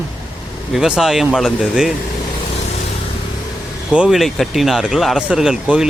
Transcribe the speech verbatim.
விவசாயம் வளர்ந்தது. கோவிலை கட்டினார்கள் அரசர்கள். கோவிலை